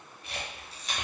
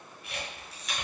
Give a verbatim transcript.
(no speech)